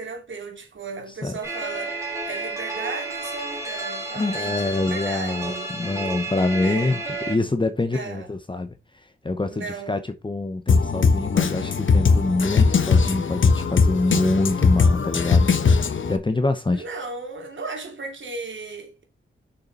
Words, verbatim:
terapêutico. O pessoal fala, é liberdade ou solidão? É, exato. Não, pra mim, isso depende É, muito, sabe? Eu gosto de ficar, não. tipo, um tempo sozinho, mas eu acho que o tempo muito sozinho pode te fazer muito mal, tá ligado? Depende bastante. Não, eu não acho porque